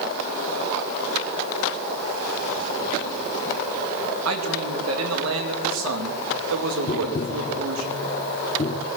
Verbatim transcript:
I dreamed that in the land of the sun there was a wood full of